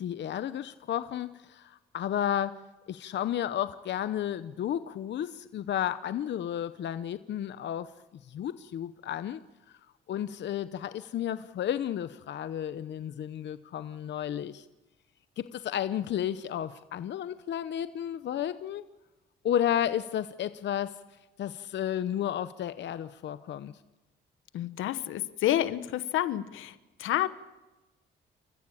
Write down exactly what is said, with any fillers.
die Erde gesprochen, aber ich schaue mir auch gerne Dokus über andere Planeten auf YouTube an. Und äh, da ist mir folgende Frage in den Sinn gekommen neulich. Gibt es eigentlich auf anderen Planeten Wolken oder ist das etwas, das äh, nur auf der Erde vorkommt? Und das ist sehr interessant. Ta